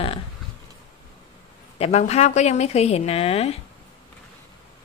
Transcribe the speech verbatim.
แต่บางภาพก็ยังไม่เคยเห็นนะ